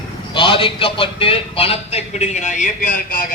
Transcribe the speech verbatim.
பாதிக்கப்பட்டு பணத்தை பிடுங்கின ஏபிஆருக்காக